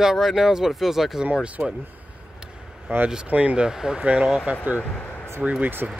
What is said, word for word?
Out right now is what it feels like because I'm already sweating. I just cleaned the work van off after three weeks of